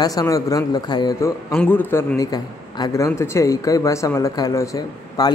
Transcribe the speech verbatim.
ભાષાનો એક ગ્રંથ લખાયો હતો અંગુત્તર નિકાય। આ ગ્રંથ છે એ કઈ ભાષામાં લખાયેલો છે? પાલી